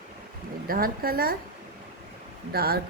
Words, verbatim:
dark color, dark